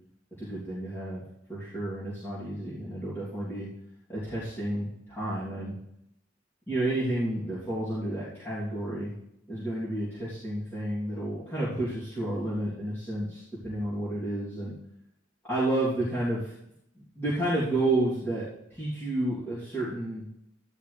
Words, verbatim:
that's a good thing to have for sure, and it's not easy, and it'll definitely be a testing time. And you know, anything that falls under that category is going to be a testing thing that'll kind of push us to our limit in a sense, depending on what it is. And I love the kind of the kind of goals that teach you a certain